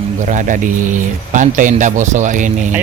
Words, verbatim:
berada di Pantai Indah Bosowa ini.